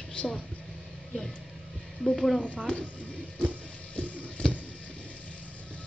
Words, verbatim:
Só. E olha. Vou pôr a rodar.